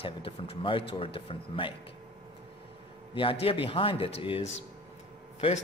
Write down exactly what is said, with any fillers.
to have a different remote or a different make. The idea behind it is, first